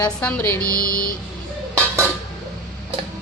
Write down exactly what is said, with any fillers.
ரசம் ready.